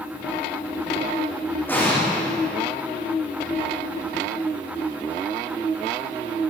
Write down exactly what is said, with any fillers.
(no speech)